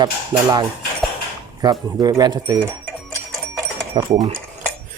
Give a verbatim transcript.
ครับด้านล่างครับโดยแว่นถ้าเจอครับผม